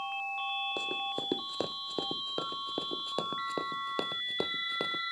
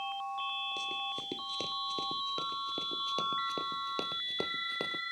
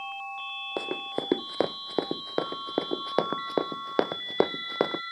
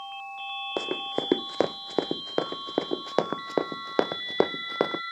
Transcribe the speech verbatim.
(no speech)